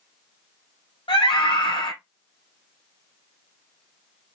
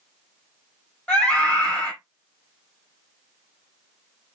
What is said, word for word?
(no speech)